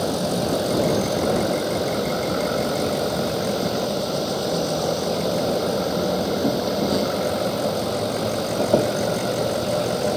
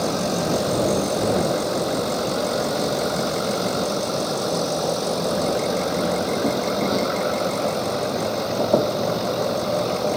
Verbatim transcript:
(no speech)